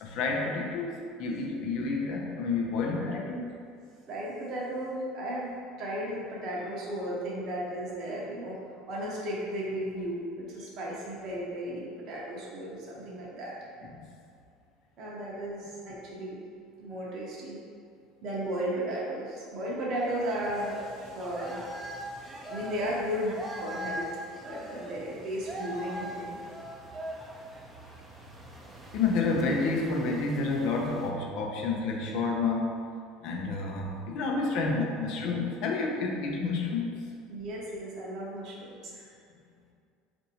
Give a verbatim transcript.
A fried potatoes? You eat you eat that? Or maybe boiled potatoes? Fried potatoes, I have tried potato so thing that is there, you know, on a stick they give you. It's a spicy peri peri potato soup, something like that. Yeah, that is actually more tasty than boiled potatoes. Boiled potatoes are, uh, I mean, they are good for health, but uh, they taste boring to me. You know, there are veggies for veggies. There are lots of op- options like shawarma, and uh, you can always try mu- mushrooms. Have you ever eaten mushrooms? Yes, yes, I love mushrooms.